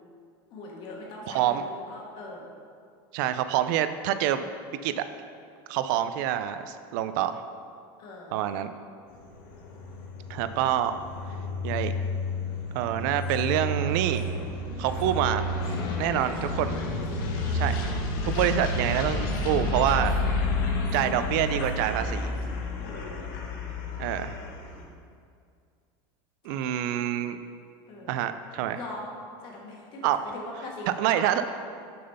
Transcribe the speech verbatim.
พร้อมใช่เขาพร้อมที่จะถ้าเจอวิกฤตอ่ะเขาพร้อมที่จะลงต่อประมาณนั้นแล้วก็ใหญ่เออน่าเป็นเรื่องหนี้เขากู้มาแน่นอนทุกคนใช่ทุกบริษัทยังไงก็ต้องกู้เพราะว่าจ่ายดอกเบี้ยดีกว่าจ่ายภาษีเอออืมอ่ะฮะทำไมอ้าวไม่ถ้า